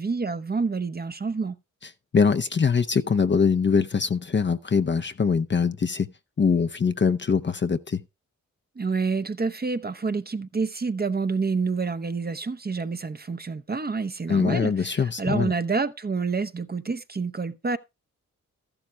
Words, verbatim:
vie avant de valider un changement. Mais alors, est-ce qu'il arrive, tu sais, qu'on abandonne une nouvelle façon de faire après, bah, je sais pas moi, une période d'essai où on finit quand même toujours par s'adapter? Ouais, tout à fait. Parfois, l'équipe décide d'abandonner une nouvelle organisation si jamais ça ne fonctionne pas, hein, et c'est Ouais, ouais, normal. bien sûr, c'est Alors, on normal. adapte ou on laisse de côté ce qui ne colle pas.